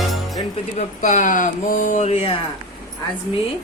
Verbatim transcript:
गणपती बाप्पा मोरया. आज मी